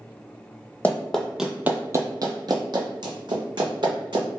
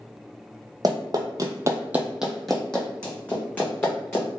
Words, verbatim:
(no speech)